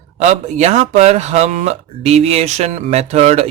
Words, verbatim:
अब यहाँ पर हम डेविएशन मेथड